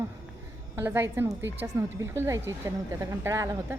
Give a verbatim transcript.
मला जायचं नव्हतं, इच्छाच नव्हती, बिलकुल जायची इच्छा नव्हती. आता कंटाळा आला होता,